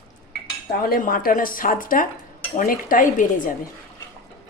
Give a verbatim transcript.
তাহলে মাটনের স্বাদটা অনেকটাই বেড়ে যাবে।